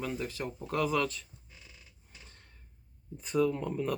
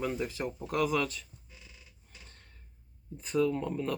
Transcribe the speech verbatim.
będę chciał pokazać. I co mamy na